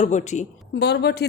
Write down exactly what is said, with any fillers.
বরবটি বরবটি